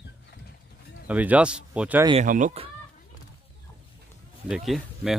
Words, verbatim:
अभी जस्ट पहुंचाएंगे हम लोग। देखिए मैं